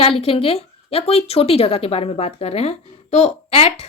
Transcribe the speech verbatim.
क्या लिखेंगे, या कोई छोटी जगह के बारे में बात कर रहे हैं तो एट